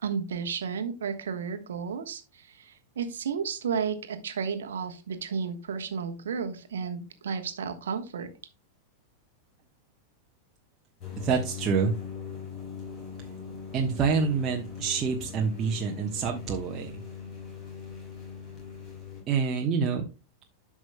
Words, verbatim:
ambition or career goals, it seems like a trade off between personal growth and lifestyle comfort. That's true. Environment shapes ambition in subtle way. And you know,